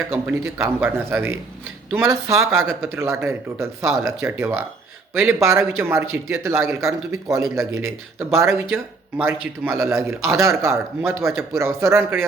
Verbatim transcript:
कंपनीत काम करण्यास हवे. तुम्हाला सहा कागदपत्र लागणार आहे, टोटल सहा, लक्षात ठेवा. पहिले बारावीचं मार्कशीट ते तर लागेल, कारण तुम्ही कॉलेजला गेले तर बारावीचं मार्कशीट तुम्हाला लागेल. आधार कार्ड महत्त्वाचा पुरावा सर्वांकडे